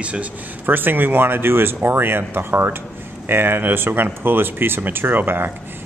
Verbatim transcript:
First thing we want to do is orient the heart, and so we're going to pull this piece of material back.